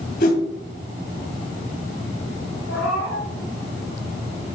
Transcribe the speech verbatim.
(no speech)